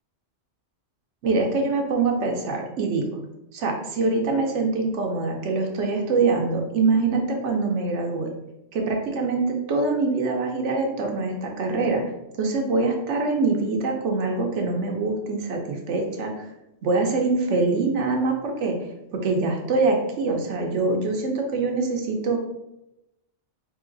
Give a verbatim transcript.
Mire, es que yo me pongo a pensar y digo, o sea, si ahorita me siento incómoda, que lo estoy estudiando, imagínate cuando me gradúe, que prácticamente toda mi vida va a girar en torno a esta carrera. Entonces voy a estar en mi vida con algo que no me gusta, insatisfecha, voy a ser infeliz nada más porque, porque ya estoy aquí. O sea, yo, yo siento que yo necesito